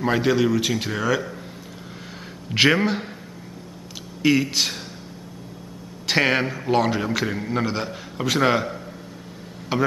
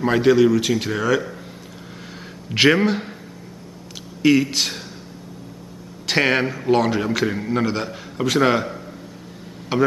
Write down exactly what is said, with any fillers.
my daily routine today, right? Gym, eat, tan, laundry. I'm kidding, none of that. I'm just gonna